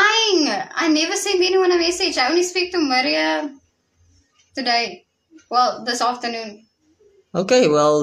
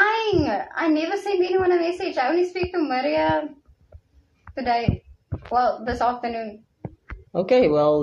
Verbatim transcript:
I never sent anyone a message. I only speak to Maria today. Well, this afternoon. Okay, well.